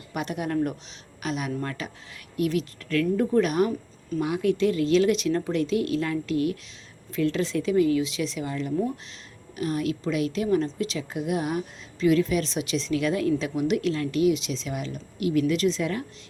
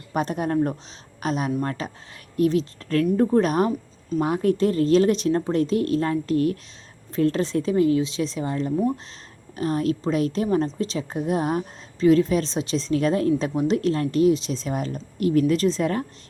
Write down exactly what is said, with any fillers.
పాతకాలంలో అలా అన్నమాట. ఇవి రెండు కూడా మాకైతే రియల్గా చిన్నప్పుడైతే ఇలాంటి ఫిల్టర్స్ అయితే మేము యూజ్ చేసేవాళ్ళము. ఇప్పుడైతే మనకు చక్కగా ప్యూరిఫైయర్స్ వచ్చేసినాయి కదా, ఇంతకుముందు ఇలాంటివి యూజ్ చేసేవాళ్ళం. ఈ బిందె చూసారా,